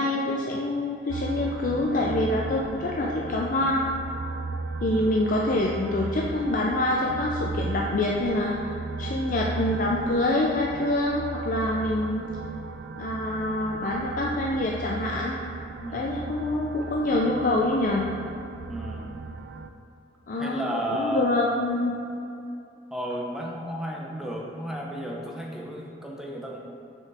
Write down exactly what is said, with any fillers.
tôi sẽ tôi sẽ nghiên cứu, tại vì là tôi cũng rất là thích cắm hoa. Thì mình có thể tổ chức bán hoa trong các sự kiện đặc biệt như là sinh nhật, đám cưới, giao thương, hoặc là mình à, bán cho các doanh nghiệp chẳng hạn. Đấy, cũng, cũng có nhiều nhu cầu như nhỉ. Ừ. À, hay là ờ bán hoa cũng được. Hoa bây giờ tôi thấy kiểu công ty người ta